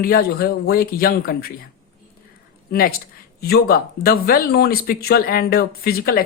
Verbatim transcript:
India जो है वो एक यंग कंट्री है। Next, yoga, the well known spiritual and physical